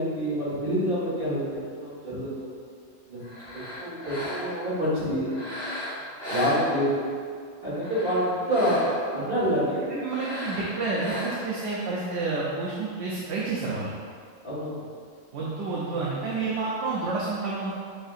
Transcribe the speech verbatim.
మనకు తెలియదు కాబట్టి అలా జరగదు. మంచిది వాళ్ళకి అంటే వాళ్ళు అన్నారు కానీ పరిస్థితి ట్రై చేశారు వాళ్ళు వద్దు వద్దు అంటే మీరు మాత్రం దృఢ సంకల్పం